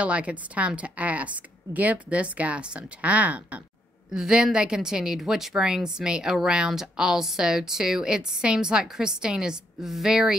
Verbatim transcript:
like it's time to ask. Give this guy some time. Then they continued, which brings me around also to, it seems like Christine is very